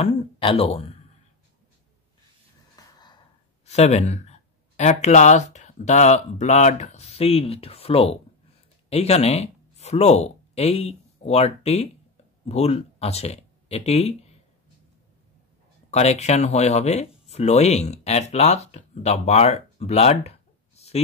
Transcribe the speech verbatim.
alone. seven. At last the blood ceased flow. এইখানে flow এই ওয়ার্ডটি ভুল আছে, এটি কারেকশন হয়ে হবে flowing. At last the blood